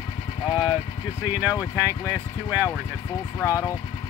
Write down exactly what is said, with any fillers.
Uh, just so you know, a tank lasts two hours at full throttle.